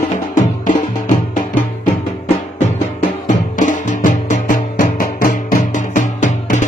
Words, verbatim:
(no speech)